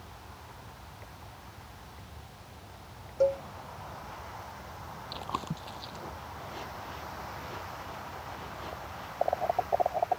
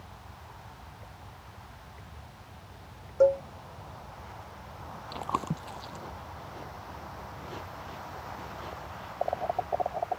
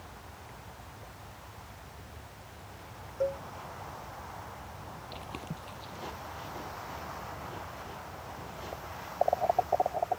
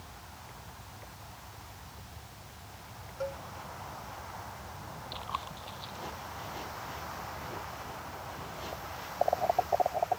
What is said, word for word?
(no speech)